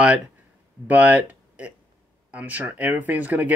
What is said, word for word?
But, but I'm sure everything's going to get